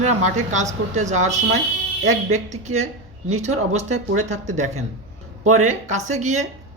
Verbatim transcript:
আপনারা মাঠে কাজ করতে যাওয়ার সময় এক ব্যক্তিকে নিথর অবস্থায় পড়ে থাকতে দেখেন। পরে কাছে গিয়ে